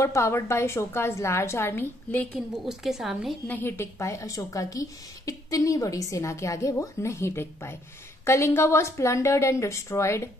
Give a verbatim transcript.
और powered by अशोका's large army, लेकिन वो उसके सामने नहीं टिक पाए। अशोका की इतनी बड़ी सेना के आगे वो नहीं टिक पाए। Kalinga was plundered and destroyed,